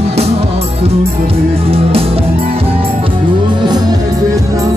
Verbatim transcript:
(no speech)